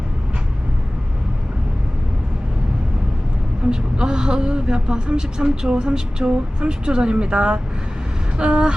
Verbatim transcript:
삼십, 아, 배 아파. 삼십삼 초, 삼십 초, 삼십 초 전입니다. 아,